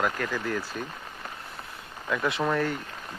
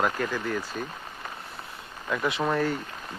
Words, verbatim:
আমরা কেটে দিয়েছি। একটা সময় এই